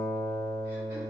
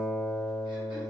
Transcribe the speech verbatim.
(no speech)